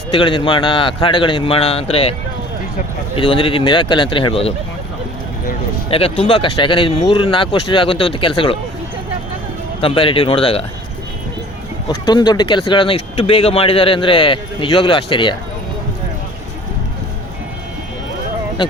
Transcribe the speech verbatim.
ರಸ್ತೆಗಳ ನಿರ್ಮಾಣ, ಅಖಾಡಗಳ ನಿರ್ಮಾಣ ಅಂದರೆ ಇದು ಒಂದು ರೀತಿ ಮಿರಾಕಲ್ ಅಂತಲೇ ಹೇಳ್ಬೋದು. ಯಾಕಂದರೆ ತುಂಬ ಕಷ್ಟ, ಯಾಕಂದರೆ ಇದು ಮೂರು ನಾಲ್ಕು ವರ್ಷದಲ್ಲಿ ಆಗುವಂಥ ಒಂದು ಕೆಲಸಗಳು ಕಂಪ್ಯಾರಿಟಿವ್ ನೋಡಿದಾಗ ಅಷ್ಟೊಂದು ದೊಡ್ಡ ಕೆಲಸಗಳನ್ನು ಇಷ್ಟು ಬೇಗ ಮಾಡಿದ್ದಾರೆ ಅಂದರೆ ನಿಜವಾಗ್ಲೂ ಆಶ್ಚರ್ಯ. ನಂಗೆ